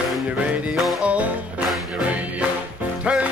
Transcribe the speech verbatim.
Turn your radio on. Turn your radio. Turn